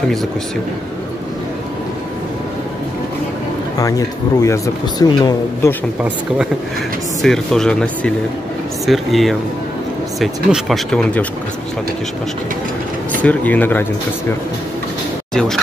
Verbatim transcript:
Не закусил. А, нет, вру, я закусил, но до шампанского сыр тоже носили. Сыр и с этим, ну, шпажки, вон девушка как раз пришла, такие шпажки. Сыр и виноградинка сверху. Девушка